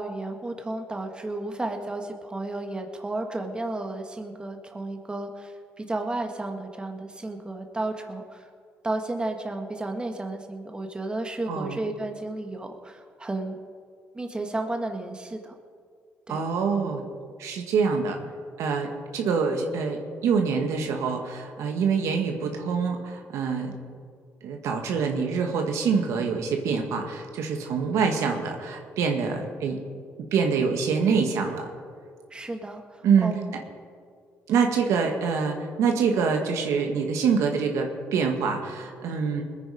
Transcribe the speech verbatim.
语言不通导致无法交际朋友，也从而转变了我的性格，从一个比较外向的这样的性格，到成到现在这样比较内向的性格，我觉得是和这一哦。段经历有很密切相关的联系的，对。哦，是这样的。呃，这个呃，幼年的时候，呃，因为言语不通，呃，呃，导致了你日后的性格有一些变化，就是从外向的变得诶，变得有一些内向了。是的，嗯，嗯。那那这个呃，那这个就是你的性格的这个变化，嗯